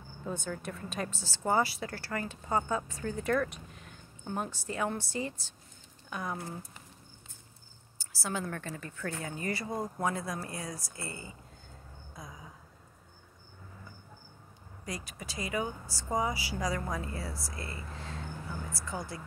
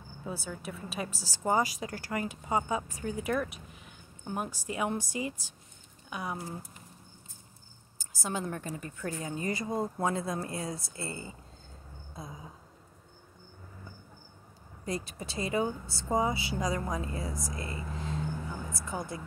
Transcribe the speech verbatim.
Those are different types of squash that are trying to pop up through the dirt amongst the elm seeds. Um, some of them are going to be pretty unusual. One of them is a uh, baked potato squash. Another one is a, um, it's called a